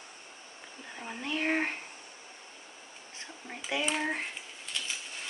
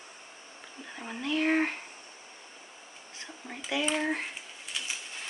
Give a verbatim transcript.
Another one there. Something right there.